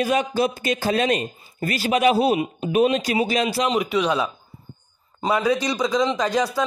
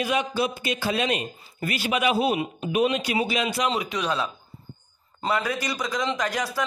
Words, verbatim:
Cup cake खाल्ल्याने विषबाधा होऊन दोन चिमुकल्यांचा मृत्यू झाला। मांढरेतील प्रकरण ताजे असताना